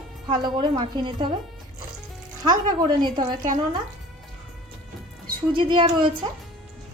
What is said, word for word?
ভালো করে মাখিয়ে নিতে হবে, হালকা করে নিতে হবে, কেননা সুজি দেওয়া রয়েছে